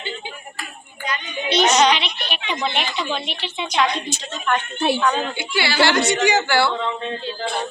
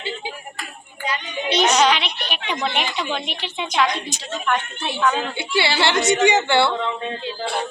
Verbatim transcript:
একটা বল একটা বল litre charge একটু এনার্জি দিয়ে দাও।